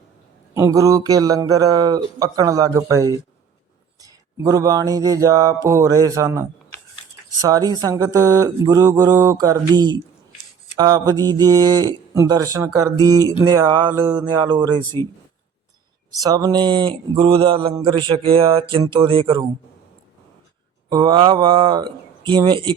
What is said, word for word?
ਗੁਰੂ ਕੇ ਲੰਗਰ ਪੱਕਣ ਲੱਗ ਪਏ। ਗੁਰਬਾਣੀ ਦੇ ਜਾਪ ਹੋ ਰਹੇ ਸਨ। ਸਾਰੀ ਸੰਗਤ ਗੁਰੂ ਗੁਰੂ ਕਰਦੀ, ਆਪ ਜੀ ਦੇ ਦਰਸ਼ਨ ਕਰਦੀ ਨਿਹਾਲ ਨਿਹਾਲ ਹੋ ਰਹੀ ਸੀ। ਸਭ ਨੇ ਗੁਰੂ ਦਾ ਲੰਗਰ ਛਕਿਆ ਚਿੰਤੋ ਦੇ ਘਰੋਂ। ਵਾਹ ਵਾਹ, ਕਿਵੇਂ